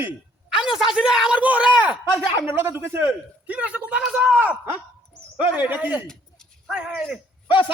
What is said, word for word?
আমি সাসি রে আমার বউ রে এই যে আমনে লগে ঢুকেছে কি রাস্তা কোন বাগাছ হ্যাঁ ওরে এটা কি হাই হাই রে